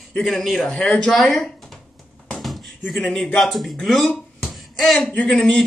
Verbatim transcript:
You're going to need a hair dryer. You're going to need got to be glue. And you're going to need